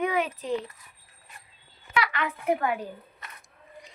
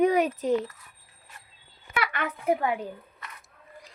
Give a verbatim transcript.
হয়েছে আসতে পারেন।